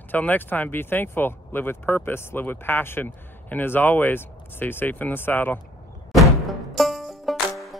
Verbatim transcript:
Until next time, be thankful, live with purpose, live with passion, and as always, stay safe in the saddle.